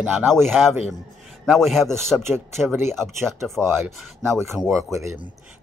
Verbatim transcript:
Now, now we have him. Now we have the subjectivity objectified. Now we can work with him.